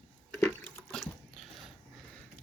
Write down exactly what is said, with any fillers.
(no speech)